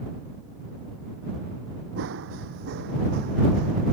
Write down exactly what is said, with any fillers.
(no speech)